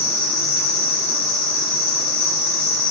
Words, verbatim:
(no speech)